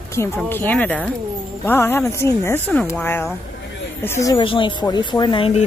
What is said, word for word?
Came from oh, Canada. Cool. Wow, I haven't seen this in a while. This is originally forty-four ninety-nine.